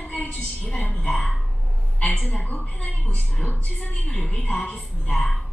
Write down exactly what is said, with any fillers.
참가해 주시기 바랍니다. 안전하고 편안히 보시도록 최선의 노력을 다하겠습니다.